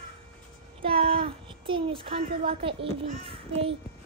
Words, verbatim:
the thing is kind of like an E V three